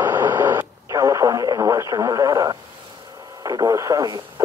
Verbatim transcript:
California and western Nevada. It was sunny.